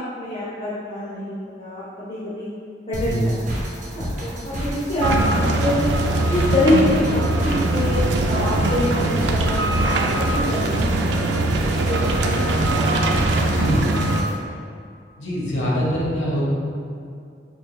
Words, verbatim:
अपने आप का विकास नहीं होता, आप कभी-कभी भटक जाते हैं। तो अब देखिए आप आपको किस तरीके की भक्ति से आपको ये करना जी, ज़्यादातर क्या हो